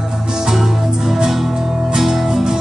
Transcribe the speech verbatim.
(no speech)